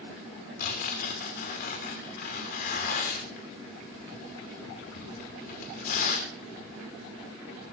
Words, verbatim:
(no speech)